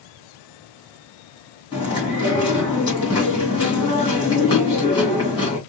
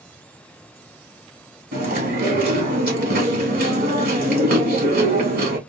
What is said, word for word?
(no speech)